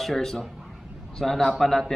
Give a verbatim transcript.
shares, oh. So hanapan natin